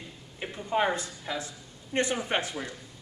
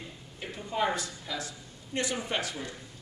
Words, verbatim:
if the virus has, you know, some effects for you.